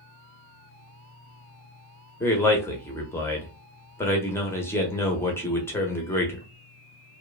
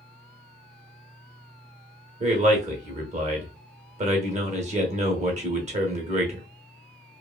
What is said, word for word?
"Very likely," he replied, "but I do not as yet know what you would term the greater."